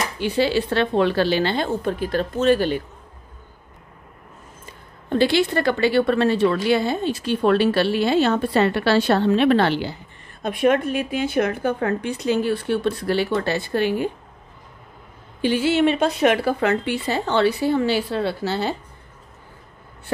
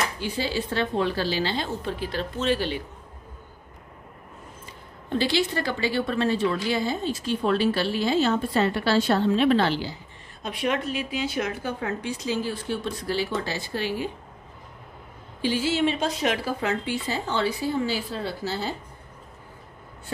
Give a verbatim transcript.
इसे इस तरह फोल्ड कर लेना है ऊपर की तरफ पूरे गले को। अब देखिए इस तरह कपड़े के ऊपर मैंने जोड़ लिया है, इसकी फोल्डिंग कर ली है, यहाँ पे सेंटर का निशान हमने बना लिया है। अब शर्ट लेते हैं, शर्ट का फ्रंट पीस लेंगे, उसके ऊपर इस गले को अटैच करेंगे। लीजिए ये मेरे पास शर्ट का फ्रंट पीस है और इसे हमने इस तरह रखना है